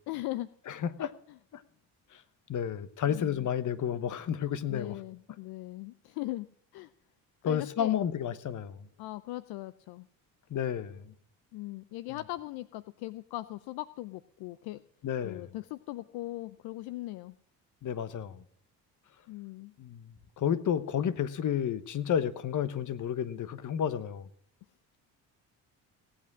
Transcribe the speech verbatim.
네. 자릿세도 좀 많이 내고 뭐 놀고 싶네요. 네. 네. 아 또 수박 이렇게 먹으면 되게 맛있잖아요. 아 그렇죠, 그렇죠. 네. 음 음. 얘기하다 보니까 또 계곡 가서 수박도 먹고 게 그 네. 백숙도 먹고 그러고 싶네요. 네 맞아요. 음. 음. 거기 또 거기 백숙이 진짜 이제 건강에 좋은지 모르겠는데 그렇게 홍보하잖아요.